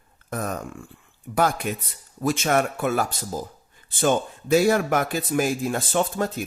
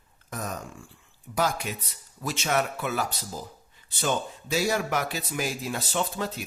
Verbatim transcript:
um, buckets which are collapsible. So they are buckets made in a soft material